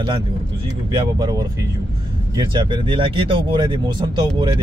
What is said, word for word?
لاندې ورکوزیږو بیا به بر ورخیږو ګیر چاپېره د علاقې ته وګورئ د موسم ته وګورئ